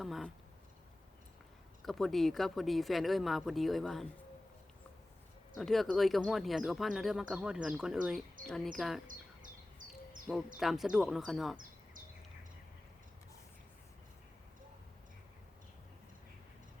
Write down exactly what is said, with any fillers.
ก็มาก็พอดีก็พอดีแฟนเอ้ยมาพอดีเอ้ยบ้านเอาเทื่อก็เอ้ยก็ฮอดเหือนก็พันเอาเทื่อมันก็ฮอดเหือนก่อนเอ้ยอันนี้ก็บ่ตามสะดวกเนาะค่ะเนาะ